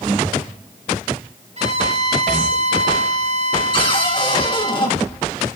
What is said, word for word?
(no speech)